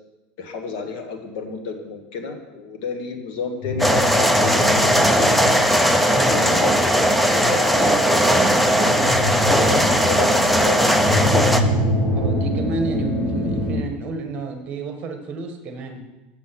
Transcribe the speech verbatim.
بيحافظ عليها أكبر مدة ممكنة، وده ليه نظام تاني اه دي كمان يعني يعني فينا نقول انه دي وفرت فلوس كمان.